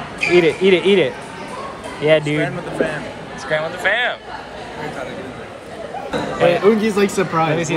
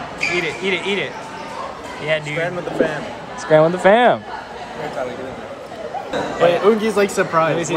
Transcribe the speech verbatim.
Eat it, eat it, eat it. Yeah, dude. It's going with the fam. Hey, Ungi's like surprised.